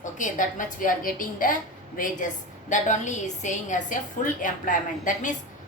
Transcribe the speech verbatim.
Okay, that much we are getting the wages. That only is saying as a full employment. That means